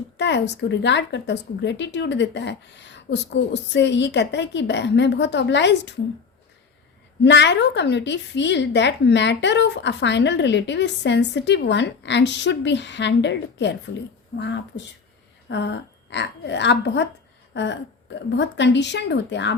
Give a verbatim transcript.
झुकता है, उसको रिगार्ड करता है, उसको ग्रेटिट्यूड देता है, उसको उससे ये कहता है कि मैं बहुत ऑब्लाइज्ड हूँ। Nairo community feel that matter of a final relative is sensitive one and should be handled carefully. वहाँ कुछ आप बहुत बहुत कंडीशनड होते हैं, आप